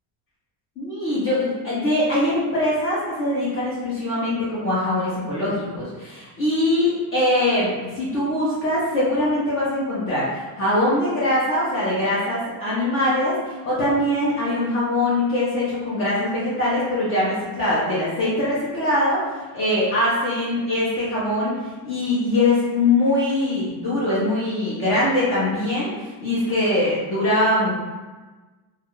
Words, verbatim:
Y yo, de, hay empresas que se dedican exclusivamente como a jabones ecológicos. Y eh, si tú buscas, seguramente vas a encontrar jabón de grasa, o sea, de grasas animales, o también hay un jabón que es hecho con grasas vegetales, pero ya recicladas. Del aceite reciclado, eh, hacen este jabón y, y es muy duro, es muy grande también, y es que dura